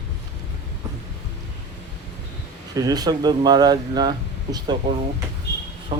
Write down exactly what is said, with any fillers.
શ્રી નિસર્ગદત્ત મહારાજના પુસ્તકોનું